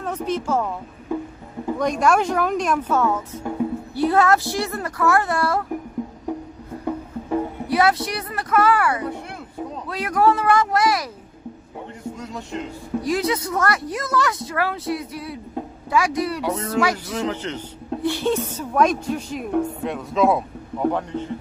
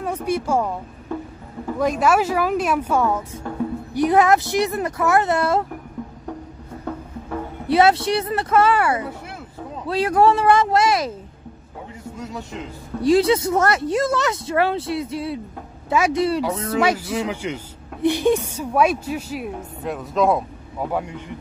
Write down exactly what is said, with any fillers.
those people. Like, that was your own damn fault. You have shoes in the car, though. You have shoes in the car. My shoes. Come on. Well, you're going the wrong way. Are we just losing my shoes? You just lost. You lost your own shoes, dude. That dude. Are we really just losing my shoes? He swiped your shoes. Okay, let's go home. I'll buy new shoes.